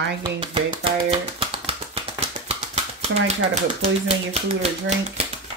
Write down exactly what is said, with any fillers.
Mind games backfired. Somebody tried to put poison in your food or drink.